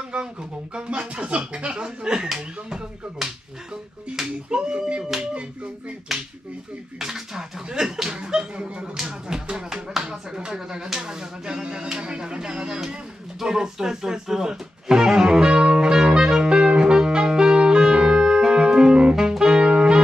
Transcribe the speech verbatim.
刚刚公公刚刚公公刚刚公公刚刚公公刚刚